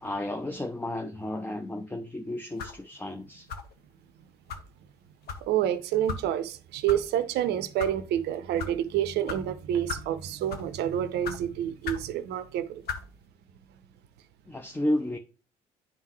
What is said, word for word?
I always admired her and her contributions to science. Oh, excellent choice. She is such an inspiring figure. Her dedication in the face of so much adversity is remarkable. Absolutely.